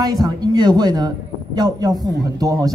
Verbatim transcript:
那一场音乐会呢，要要付很多哈。